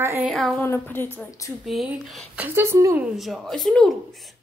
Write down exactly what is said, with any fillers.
I ain't, I don't want to put it like too big, cause it's noodles, y'all. It's noodles.